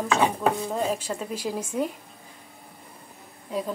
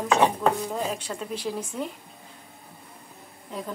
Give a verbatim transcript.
সবগুলো একসাথে পিষে নিছি। এখন